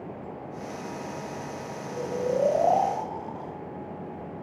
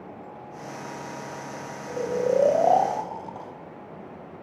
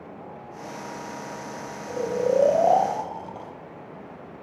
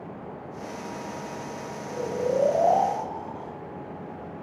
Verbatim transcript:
(no speech)